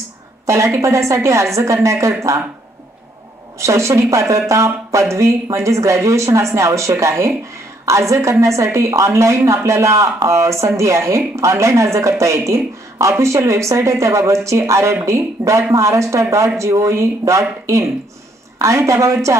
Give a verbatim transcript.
तलाठी पदासाठी अर्ज करण्याकरता शैक्षणिक पात्रता पदवी म्हणजेच ग्रॅज्युएशन असणे आवश्यक आहे। अर्ज करण्यासाठी ऑनलाईन आपल्याला संधी आहे, ऑनलाईन अर्ज करता येतील। ऑफिशियल वेबसाईट आहे त्याबाबतची R F D dot Maharashtra dot G O E dot in आणि त्याबाबतच्या